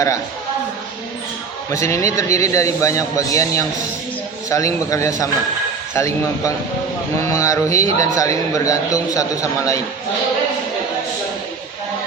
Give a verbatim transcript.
Mesin ini terdiri dari banyak bagian yang saling bekerja sama, saling mempengaruhi dan saling bergantung satu sama lain.